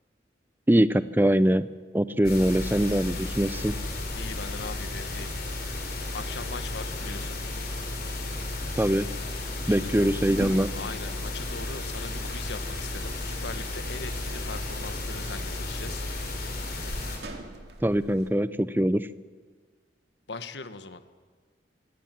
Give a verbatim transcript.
İyi kanka aynı. Oturuyorum öyle. Sen de yapıyorsun. Nasılsın? İyi ben de ne yapayım evdeyim. Akşam maç var biliyorsun. Tabii. Bekliyoruz heyecanla. Aynen maça doğru sana bir quiz yapmak istedim. Süper Lig'de en etkili performansları seninle seçeceğiz. Tabii kanka. Çok iyi olur. Başlıyorum o zaman.